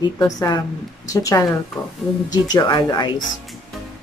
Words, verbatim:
dito sa sa channel ko, yung Gigio Aloe Eyes.